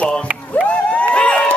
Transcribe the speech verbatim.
Bong.